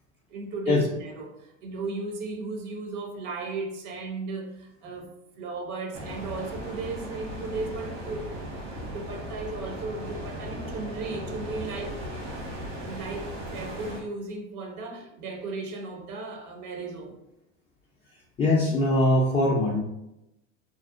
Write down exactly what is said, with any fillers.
in today's Yes. scenario. You know, using whose use of lights and uh, flowers, and also today's in today's but uh, dupatta is also dupatta and chunri chunri like like fabric using for the decoration of the uh, marriage home. Yes, no, for one.